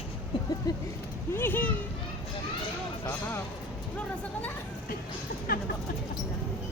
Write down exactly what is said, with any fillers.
Sarap. Lo, rasa ka na. Ano ba kasi sila?